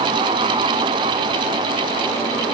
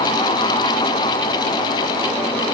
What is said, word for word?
(no speech)